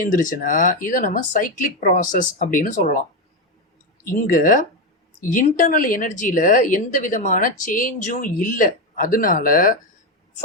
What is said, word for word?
இருந்துருச்சுன்னா இதை நம்ம cyclic process அப்படின்னு சொல்லலாம். இங்கே இன்டர்னல் எனர்ஜியில் எந்த விதமான சேஞ்சும் இல்லை. அதனால